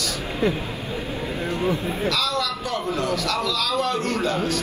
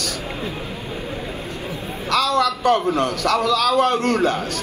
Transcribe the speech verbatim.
our governors, our, our rulers,